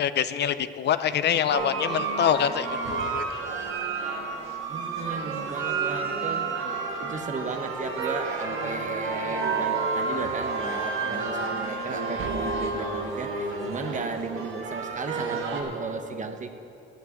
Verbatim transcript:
gasingnya lebih kuat, akhirnya yang lawannya mental kan, saya ingat. Itu seru banget sih, aku juga sampai tadi juga kan nggak sama mereka sampai juga, cuman nggak ada yang sama sekali sama si Gangsik.